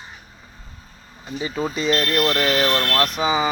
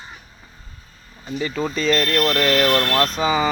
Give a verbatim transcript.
வண்டி டூட்டி ஏறி ஒரு ஒரு மாதம்